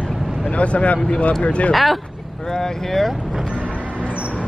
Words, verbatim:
I know some happy people up here too. Oh. Right here.